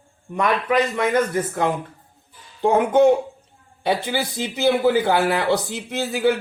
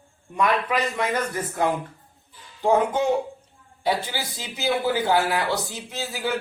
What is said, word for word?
market price minus discount, तो हमको actually CP हमको निकालना है और सीपी इज इक्वल